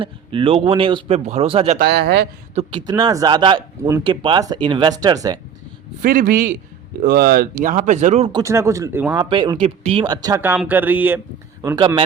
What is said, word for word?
लोगों ने उस पर भरोसा जताया है, तो कितना ज़्यादा उनके पास इन्वेस्टर्स हैं। फिर भी यहाँ पे ज़रूर कुछ ना कुछ वहाँ पे उनकी टीम अच्छा काम कर रही है, उनका